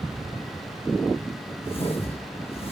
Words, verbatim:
(no speech)